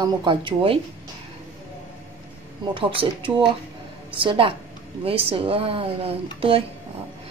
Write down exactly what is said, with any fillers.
một quả chuối, một hộp sữa chua, sữa đặc với sữa tươi. Đó.